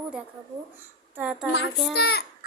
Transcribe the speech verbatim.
দেখাবো। তা তার আগে